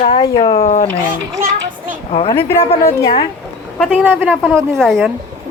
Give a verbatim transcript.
Zion. Oh, ano yung pinapanood niya? Patingin na yung pinapanood ni Zion.